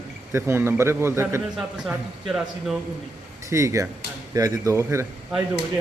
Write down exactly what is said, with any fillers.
ਤੇ phone number ਇਹ ਬੋਲ ਦੇ ਸੱਤ ਸੱਤ ਸੱਤ ਚੌਰਾਸੀ ਨੌ ਉੱਨੀ। ਠੀਕ ਹੈ। ਤੇ ਅੱਜ ਦੋ ਫਿਰ ਅੱਜ ਦੋ